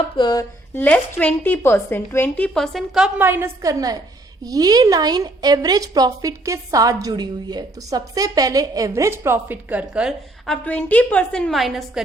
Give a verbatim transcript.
Less twenty percent, twenty percent कब minus करना है? ये लाइन एवरेज प्रॉफिट के साथ जुड़ी हुई है, तो सबसे पहले एवरेज प्रॉफिट कर कर आप ट्वेंटी परसेंट माइनस कर